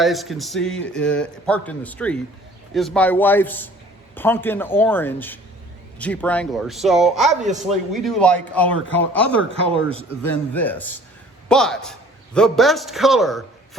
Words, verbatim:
guys can see uh, parked in the street is my wife's pumpkin orange Jeep Wrangler. So obviously we do like other, other colors than this, but the best color